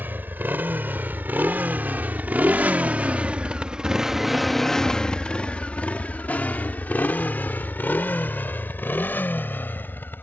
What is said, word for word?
(no speech)